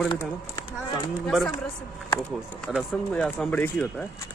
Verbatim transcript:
था ना सांबर, रसम या सांबर एक ही होता है।